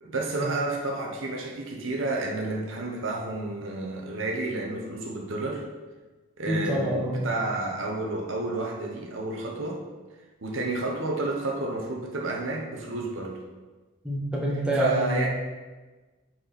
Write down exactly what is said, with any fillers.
بس بقى طبعًا في مشاكل كتيرة، إن الامتحان بتاعهم غالي لإن فلوسه بالدولار. أكيد طبعًا آآ آه. بتاع أول أول واحدة دي أول خطوة، وتاني خطوة وتالت خطوة المفروض بتبقى هناك بفلوس برضه. إمم، طب أنت يعني فهي